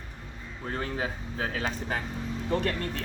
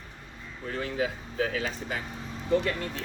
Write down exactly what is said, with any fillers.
We're doing the, the elastic band. Go get me the